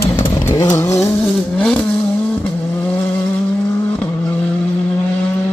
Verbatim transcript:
(no speech)